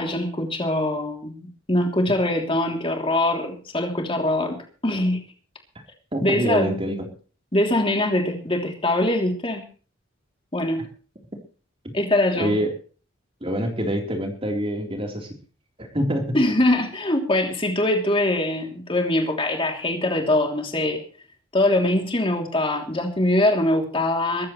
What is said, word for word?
Yo no escucho, no escucho reggaetón, qué horror, solo escucho rock. De Entiendo, esas, entiendo. de esas nenas dete- detestables, ¿viste? Bueno, esta era yo. Oye, lo bueno es que te diste cuenta que, que eras así. Bueno, sí, tuve, tuve, tuve mi época, era hater de todo, no sé, todo lo mainstream no me gustaba, Justin Bieber no me gustaba,